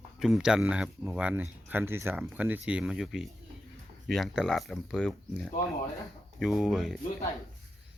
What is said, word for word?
จุ่มจันนะครับเมื่อวานนี่ขั้นที่สามขั้นที่สี่มาอยู่พี่อยู่ยังตลาดอำเภอเนี่ยอยู่